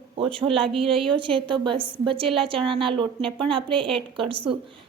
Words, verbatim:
ઓછો લાગી રહ્યો છે તો બસ બચેલા ચણાના લોટને પણ આપણે એડ કરશું.